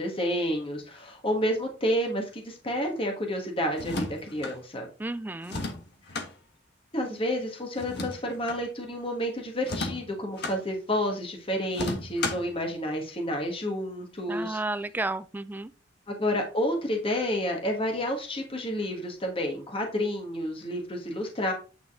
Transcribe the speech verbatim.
desenhos, ou mesmo temas que despertem a curiosidade ali da criança. Uhum. Às vezes funciona transformar a leitura em um momento divertido, como fazer vozes diferentes ou imaginar os finais juntos. Ah, legal. Uhum. Agora, outra ideia é variar os tipos de livros também, quadrinhos, livros ilustrados